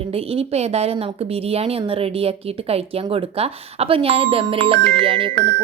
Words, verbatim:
ഇനിയിപ്പോൾ ഏതായാലും നമുക്ക് ബിരിയാണി ഒന്ന് റെഡിയാക്കിയിട്ട് കഴിക്കാൻ കൊടുക്കാം. അപ്പോൾ ഞാൻ ദമ്മിലുള്ള ബിരിയാണിയൊക്കെ ഒന്ന്